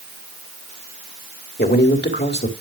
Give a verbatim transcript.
Yet when he looked across the